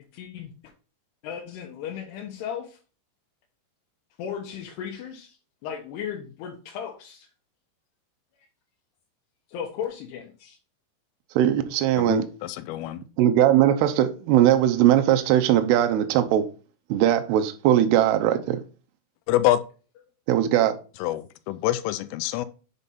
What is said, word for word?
if he doesn't limit himself towards his creatures, like we're we're toast. So of course he can. So you're saying when that's a good one. When God manifested, when that was the manifestation of God in the temple, that was fully God right there. What about that was God? So the bush wasn't consumed.